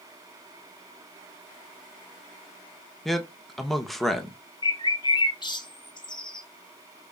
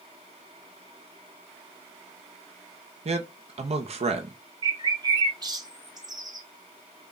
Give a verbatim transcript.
Yet, among friends,